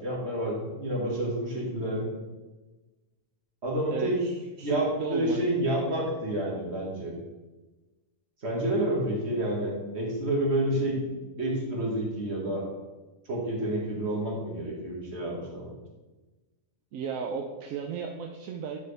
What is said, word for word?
Yapmaya bak. Yine başarısı bu şekilde. Adamın Evet, tek sü- sürekli yaptığı şey olmak. yanmaktı yani bence. Sence öyle mi peki? Yani ekstra bir böyle şey, ekstra zeki ya da çok yetenekli biri olmak mı gerekiyor bir şeyler başarmak için? Ya o planı yapmak için belki